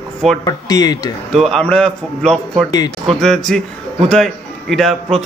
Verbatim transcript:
Forty এইটে। তো আমরা ব্লগ ফর্টি এইট করতে যাচ্ছি। কোথায়? এটা প্রথম